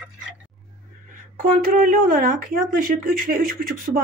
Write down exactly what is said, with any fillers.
Kontrollü olarak yaklaşık üç ile üç buçuk su